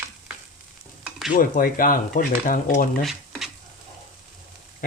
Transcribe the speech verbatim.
ด้วยไฟกลางพ่นไปทางโอนนะ